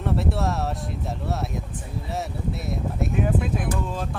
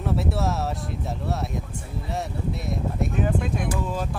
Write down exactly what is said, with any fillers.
nó mấy tua xin giả lúa hiện xứ là lúc đây mà đây hiện bây giờ màu